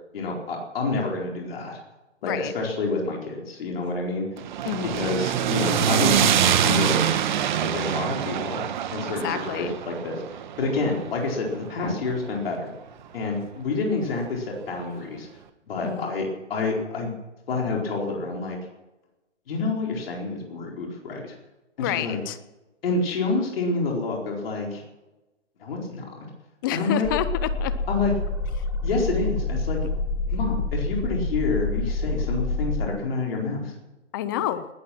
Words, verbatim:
you know, I, I'm never going to do that. Like, Right. especially with my kids, you know what I mean? Because, you know, I don't do it a whole lot, you know, in certain Exactly. situations like this. But again, like I said, the past year has been better. And we didn't exactly set boundaries, but Mhm. I I I flat out told her, I'm like, you know what you're saying is rude, right? And she's like, Right. and she almost gave me the look of like, no, it's not. And I'm like, I'm like, yes, it is. It's like, Mom, if you were to hear me say some of the things that are coming out of your mouth, I know.